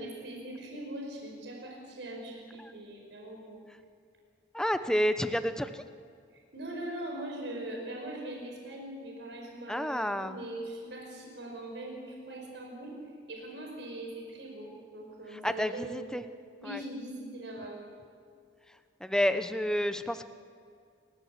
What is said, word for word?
c'est très beau, je suis déjà partie en Turquie, c'est vraiment beau. Ah, t'es- tu viens de Turquie? Non, non, non, moi je, ben, moi, je viens d'Espagne, mes parents ils sont marocains, Ah. mais je suis partie pendant vingt jours, je crois, à Istanbul, et franchement, c'est c'est très beau. Donc, euh, Ah, ça t'as donne. visité. Oui, Ouais. j'ai visité là-bas, oui. Eh ben, je, je pense.